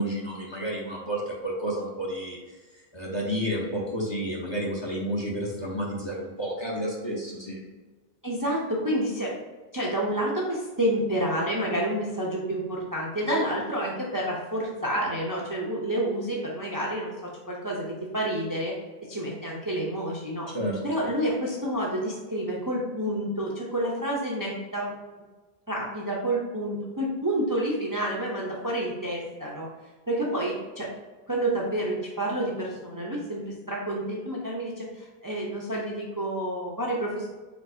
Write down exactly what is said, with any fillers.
i nomi, magari uno a volte ha qualcosa un po' di ehm, da dire, un po' così, e magari usa le emoji per sdrammatizzare un po'. Capita spesso, sì. Esatto, quindi se cioè da un lato per stemperare magari un messaggio più importante, dall'altro anche per rafforzare, no, cioè u le usi per magari, non so, c'è qualcosa che ti fa ridere e ci metti anche le emoji, no, Certo, però lui ha questo modo di scrivere col punto, cioè con la frase netta, rapida, col punto, quel punto lì finale a me manda fuori di testa, no, perché poi cioè quando davvero ci parlo di persona, lui è sempre stracontento, magari mi dice, ehm, non so, gli dico: "Guarda i profes"